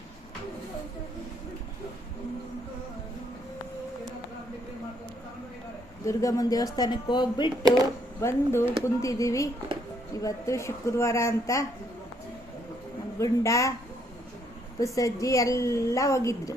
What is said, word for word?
ದುರ್ಗಮ್ಮನ ದೇವಸ್ಥಾನಕ್ಕೆ ಹೋಗ್ಬಿಟ್ಟು ಬಂದು ಕುಂತಿದ್ದೀವಿ. ಇವತ್ತು ಶುಕ್ರವಾರ ಅಂತ ಗುಂಡ ಪುಸಜ್ಜಿ ಎಲ್ಲ ಹೋಗಿದ್ರು.